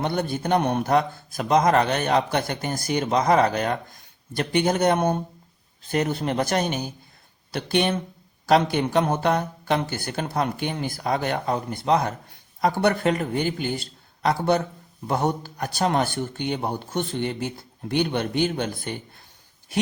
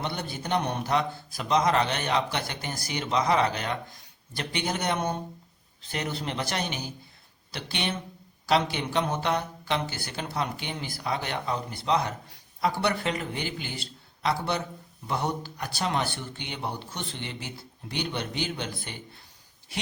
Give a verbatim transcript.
मतलब जितना मोम था सब बाहर आ गया। आप कह सकते हैं शेर बाहर आ गया। जब पिघल गया मोम, शेर उसमें बचा ही नहीं। तो केम, कम केम कम होता है, कम के सेकंड फॉर्म केम मिस आ गया, आउट मिस बाहर। Akbar felt very pleased, Akbar बहुत अच्छा महसूस किए, बहुत खुश हुए विथ बीरबल, बीरबल से।